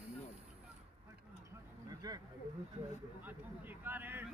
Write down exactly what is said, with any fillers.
Necdet.